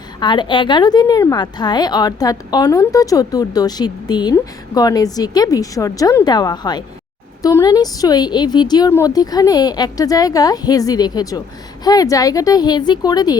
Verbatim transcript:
আর এগারো দিনের মাথায় অর্থাৎ অনন্ত চতুর্দশীর দিন গণেশজিকে বিসর্জন দেওয়া হয়। তোমরা নিশ্চয়ই এই ভিডিওর মধ্যেখানে একটা জায়গা হেজি রেখেছো। হ্যাঁ, জায়গাটা হেজি করে দিয়ে